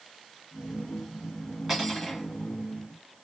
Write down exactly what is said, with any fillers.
(no speech)